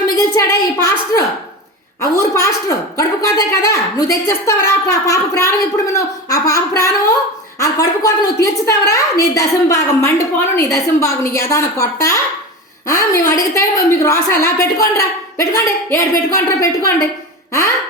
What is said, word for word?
మిగిల్చాడే ఈ పాస్టర్, ఆ ఊరు పాస్టర్. కడుపు కోతే కదా నువ్వు తెచ్చేస్తావరా పాప ప్రాణం. ఇప్పుడు నువ్వు ఆ పాప ప్రాణము ఆ కడుపు కోత నువ్వు తీర్చుతావరా? నీ దశం భాగం మండిపోను, నీ దశం భాగం నీ యదాన కొట్ట. మేము అడిగితే మీకు రోసాలా? పెట్టుకోండి రా, పెట్టుకోండి, ఏడు పెట్టుకోండి రా, పెట్టుకోండి.